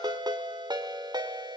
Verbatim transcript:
(no speech)